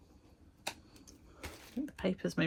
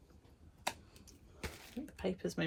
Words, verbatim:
I think the paper's moving.